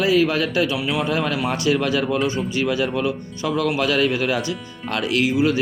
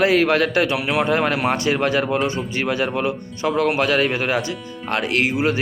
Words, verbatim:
এই বাজারটা জমজমাট হয়, মানে মাছের বাজার বলো, সবজির বাজার বলো, সব রকম বাজার এই ভেতরে আছে। আর এইগুলো